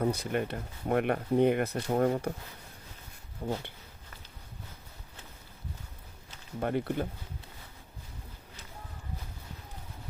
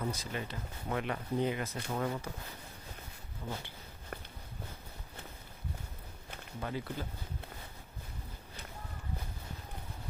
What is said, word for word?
ছিল এটা, ময়লা নিয়ে গেছে সময় মতো আমার বাড়িগুলো।